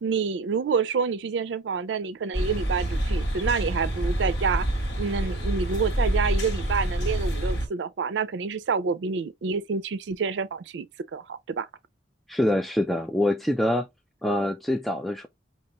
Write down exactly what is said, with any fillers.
你如果说你去健身房，但你可能一个礼拜只去一次，那你还不如在家。那你你如果在家一个礼拜能练个五六次的话，那肯定是效果比你一个星期去健身房去一次更好，对吧？是的，是的，我记得呃最早的时候。